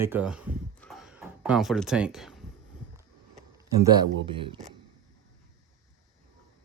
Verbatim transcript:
make a mount for the tank, and that will be it.